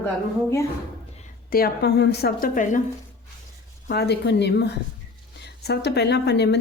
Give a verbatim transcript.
ਗਰਮ ਹੋ ਗਿਆ ਤੇ ਆਪਾਂ ਹੁਣ ਸਭ ਤੋਂ ਪਹਿਲਾਂ ਆਹ ਦੇਖੋ ਨਿੰਮ, ਸਭ ਤੋਂ ਪਹਿਲਾਂ ਆਪਾਂ ਨਿੰਮ